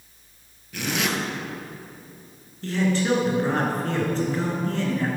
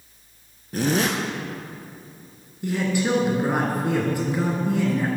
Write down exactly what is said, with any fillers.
He had tilled the broad fields and gone in